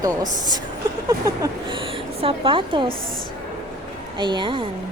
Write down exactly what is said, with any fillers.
Sapatos. Sapatos. Ayan.